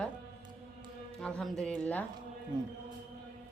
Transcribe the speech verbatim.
আলহামদুলিল্লাহ।